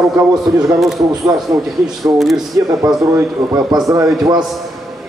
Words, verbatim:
Руководство Нижегородского государственного технического университета поздравить, поздравить вас